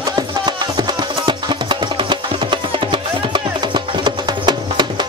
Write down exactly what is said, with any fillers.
(no speech)